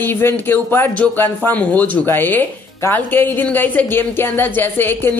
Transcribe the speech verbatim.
Event के ऊपर जो कंफर्म हो चुका है। कल के ही दिन गाइस गेम के अंदर जैसे एक